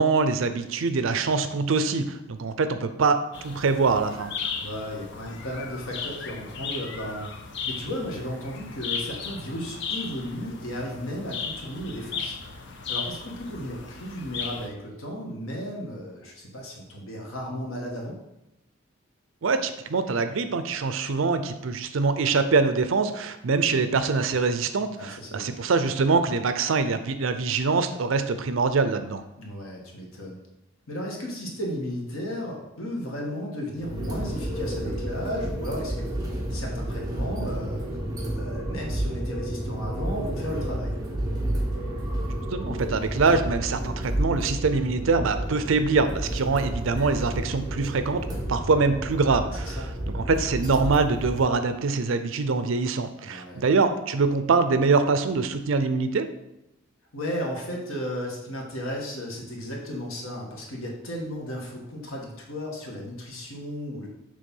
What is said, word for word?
les habitudes et la chance comptent aussi. Donc en fait, on peut pas tout prévoir à la fin. Ouais, il y a quand même pas mal de facteurs qui rentrent dans... Et tu vois, moi j'avais entendu que certains virus évoluent et arrivent même à contourner nos défenses. Alors est-ce qu'on peut devenir plus vulnérable avec le temps, même, euh, je sais pas, si on tombait rarement malade avant? Ouais, typiquement, tu as la grippe hein, qui change souvent et qui peut justement échapper à nos défenses, même chez les personnes assez résistantes. Ah, ça c'est Bah, c'est vrai. pour ça justement que les vaccins et la, vi- la vigilance restent primordiales là-dedans. Ouais, tu m'étonnes. Mais alors est-ce que le système immunitaire peut vraiment devenir moins efficace avec l'âge, ou alors est-ce que certains traitements, euh, euh, même si on était résistant avant, vont faire le travail? Justement, en fait, avec l'âge, même certains traitements, le système immunitaire bah, peut faiblir, ce qui rend évidemment les infections plus fréquentes, ou parfois même plus graves. C'est ça? Donc en fait, c'est normal de devoir adapter ses habitudes en vieillissant. Ouais. D'ailleurs, tu veux qu'on parle des meilleures façons de soutenir l'immunité? Ouais, en fait, heu, ce qui m'intéresse, heu, c'est exactement ça, hein, parce qu'il y a tellement d'infos contradictoires sur la nutrition ou